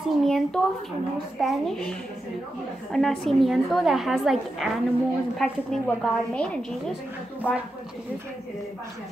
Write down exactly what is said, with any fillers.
Nacimiento in Spanish, a nacimiento that has like animals and practically what God made, and Jesus, God, Jesus.